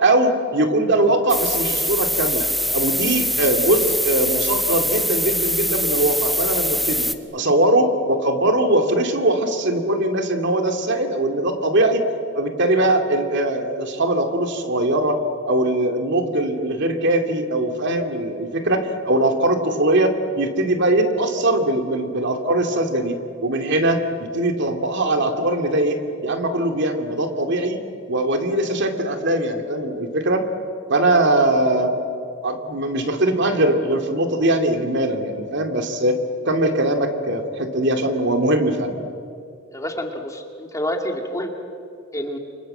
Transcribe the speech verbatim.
او يكون ده الواقع بس مش الصوره الكامله، او دي جزء مصغر جدا جدا جدا من الواقع، فانا لما ابتدي اصوره واكبره وافرشه واحسس ان كل الناس ان هو ده السائد او ان ده الطبيعي، فبالتالي بقى اصحاب العقول الصغيره او النضج الغير كافي او فاهم الفكره او الافكار الطفوليه بيبتدي بقى يتاثر بالافكار الساذجه دي، ومن هنا يبتدي يطبقها على اعتبار ان ده ايه؟ يا عم كله بيعمل ده الطبيعي، ودي لسه شايف في الافلام يعني فاهم الفكره؟ فانا مش بختلف معاك غير غير في النقطه دي يعني اجمالا يعني فاهم، بس كمل كلامك في الحته دي عشان هو مهم فعلا. يا باشا انت بص، انت دلوقتي بتقول ان